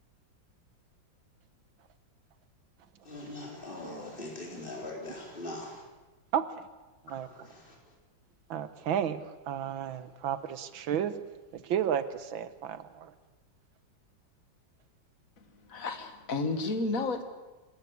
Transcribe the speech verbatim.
I'm not, uh, ain't thinking that right now, no. Okay. Okay, uh, and Prophetess Truth, would you like to say a final word? And you know it.